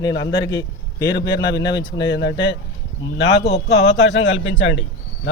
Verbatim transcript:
నేను అందరికీ పేరు పేరున విన్నవించుకునేది ఏంటంటే నాకు ఒక్క అవకాశం కల్పించండి.